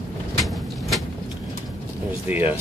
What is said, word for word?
There's the uh,